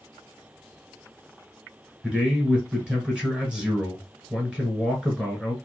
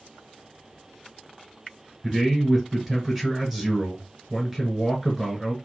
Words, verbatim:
Today, with the temperature at zero, one can walk about out